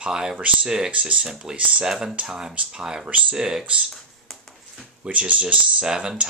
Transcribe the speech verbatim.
pi over six is simply seven times pi over six, which is just seven